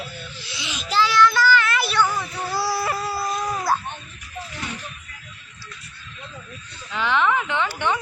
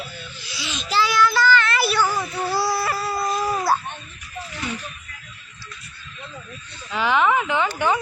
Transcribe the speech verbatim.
Ah, don't, don't.